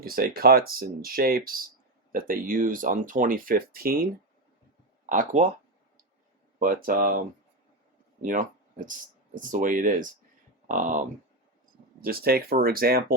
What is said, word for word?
you could say cuts and shapes that they used on twenty fifteen Aqua, but um, you know, it's it's the way it is. Um, just take for example